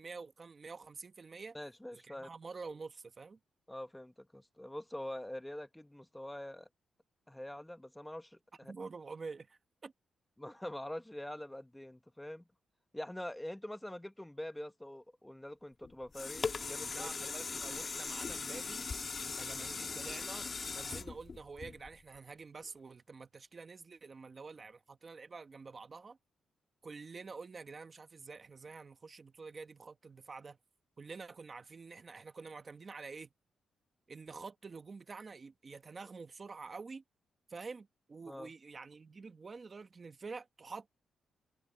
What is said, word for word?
مية وخمسين في المية ماشي ماشي فاهم. كأنها مرة ونص، فاهم؟ اه فهمتك يا اسطى. بص هو الريال اكيد مستواه هيعلى، بس انا ما اعرفش أربعمية. ما ما اعرفش هيعلى بقد ايه، انت فاهم؟ يعني احنا يعني انتوا مثلا ما جبتوا مبابي يا اسطى وقلنا لكم انتوا هتبقى فريق جامد. لا خلي بالك، لو احنا معانا مبابي كجماهير طلعنا نزلنا قلنا هو ايه يا جدعان، احنا هنهاجم بس. ولما التشكيله نزلت، لما اللي هو اللعيبه حطينا لعيبه جنب بعضها، كلنا قلنا يا جدعان مش عارف ازاي احنا ازاي هنخش البطوله الجايه دي بخط الدفاع ده. كلنا كنا عارفين ان احنا احنا كنا معتمدين على ايه، ان خط الهجوم بتاعنا ي- يتناغموا بسرعه قوي، فاهم؟ اه ويعني نجيب اجوان لدرجه ان الفرق تحط